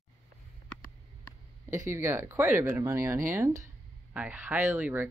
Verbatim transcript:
If you've got quite a bit of money on hand, I highly recommend